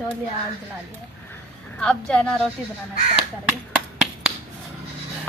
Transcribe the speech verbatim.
तो लिया आग जला लिया। अब जो है ना रोटी बनाना स्टार्ट करेंगे।